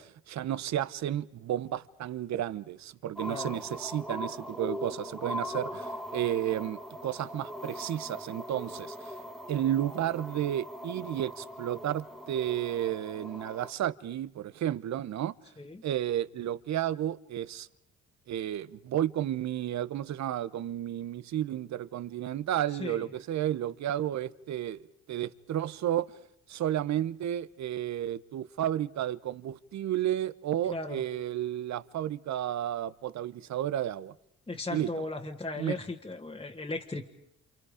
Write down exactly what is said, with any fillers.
ya no se hacen bombas tan grandes, porque no se necesitan ese tipo de cosas, se pueden hacer eh, cosas más precisas. Entonces, en lugar de ir y explotarte Nagasaki, por ejemplo, ¿no? Sí. Eh, lo que hago es, eh, voy con mi, ¿cómo se llama? Con mi misil intercontinental, sí, o lo que sea, y lo que hago es te, te destrozo solamente eh, tu fábrica de combustible o claro. eh, la fábrica potabilizadora de agua. Exacto, o la central eléctrica, eléctrica.